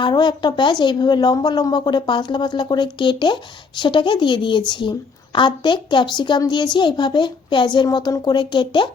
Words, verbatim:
আরও একটা পেঁয়াজ এইভাবে লম্বা লম্বা করে পাতলা পাতলা করে কেটে সেটাকে দিয়ে দিয়েছি। অর্ধেক ক্যাপসিকাম দিয়েছি এইভাবে পেঁয়াজের মতন করে কেটে।